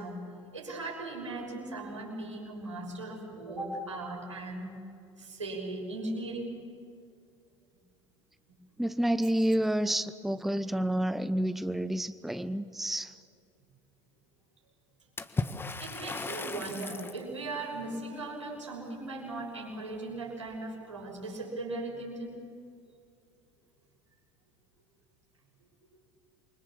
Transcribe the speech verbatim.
It's hard to imagine someone being a master of both art and, say, engineering. Definitely, you are so focused on our individual disciplines. It makes me wonder if we are missing out on something by not encouraging that kind of cross disciplinary thinking.